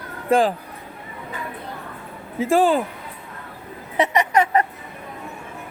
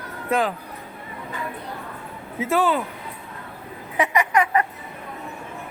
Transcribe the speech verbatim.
Ito. Ito.